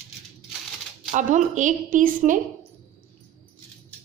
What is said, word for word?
अब हम एक पीस में